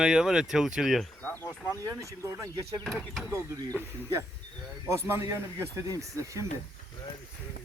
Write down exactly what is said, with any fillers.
Ya var ya çalışılıyor. Tamam, Osmanlı yerini şimdi oradan geçebilmek için dolduruyor şimdi. Gel. Osmanlı yerini bir göstereyim size şimdi.